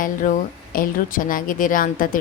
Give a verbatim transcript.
ಎಲ್ಲರೂ ಎಲ್ಲರೂ ಚೆನ್ನಾಗಿದ್ದೀರಾ ಅಂತ